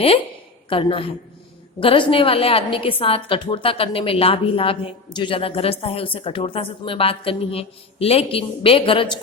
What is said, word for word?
करना है। गरजने वाले आदमी के साथ कठोरता करने में लाभ ही लाभ है। जो ज़्यादा गरजता है उससे कठोरता से तुम्हें बात करनी है, लेकिन बेगरज